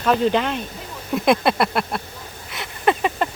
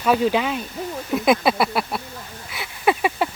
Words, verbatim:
เขาอยู่ได้